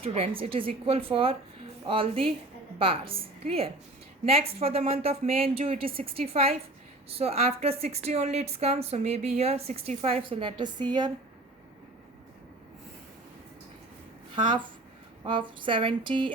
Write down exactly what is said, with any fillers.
students, it is equal for all the bars. Clear? Next, for the month of May and June, it is sixty-five. So after sixty only it comes. So maybe here sixty-five. So let us see here. Half of seventy